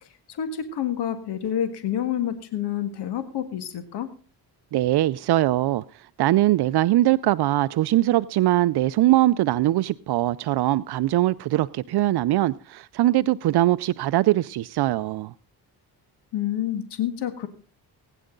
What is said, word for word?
솔직함과 배려의 균형을 맞추는 대화법이 있을까? 네, 있어요. 나는 내가 힘들까봐 조심스럽지만 내 속마음도 나누고 싶어처럼 감정을 부드럽게 표현하면 상대도 부담 없이 받아들일 수 있어요. 음, 진짜